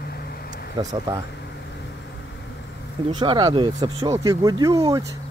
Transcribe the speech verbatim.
Красота. Душа радуется. Пчелки гудють.